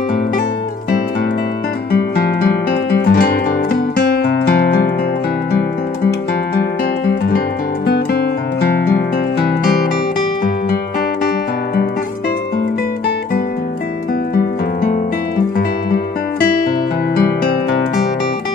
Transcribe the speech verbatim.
(no speech)